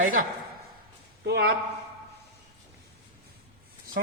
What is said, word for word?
आएगा तो आप